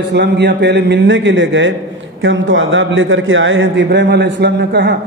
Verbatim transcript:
अलैहिस्सलाम के यहाँ पहले मिलने के लिए गए कि हम तो अज़ाब लेकर के आए हैं। तो इब्राहीम अलैहिस्सलाम ने कहा